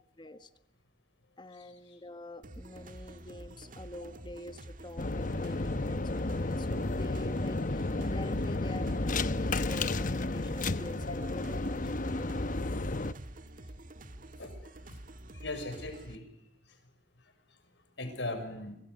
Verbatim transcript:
rest. And uh, many games allow players to talk and make friends online. So they likely they are improving their communication skills and coping abilities. Yes, exactly. Like um,